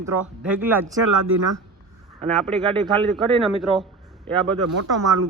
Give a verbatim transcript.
મિત્રો ઢેગલા જ છે લાદીના અને આપણી ગાડી ખાલી કરીને મિત્રો એ આ બધો મોટો માલ